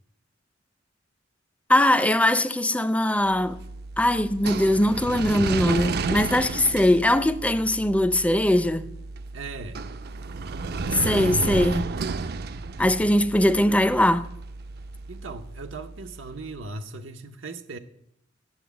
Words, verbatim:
Ah, eu acho que chama. Ai, meu Deus, não tô lembrando o nome. Mas acho que sei. É um que tem o símbolo de cereja? É. Sei, sei. Acho que a gente podia tentar ir lá. Então, eu tava pensando em ir lá, só que a gente tem que ficar esperto.